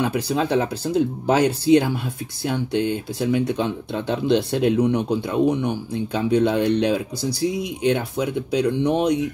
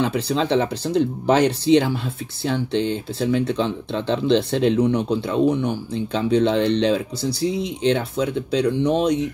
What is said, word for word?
la presión alta, la presión del Bayern sí era más asfixiante, especialmente cuando tratando de hacer el uno contra uno. En cambio la del Leverkusen sí era fuerte, pero no